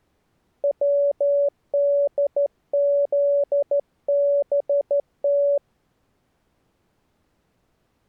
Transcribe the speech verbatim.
(no speech)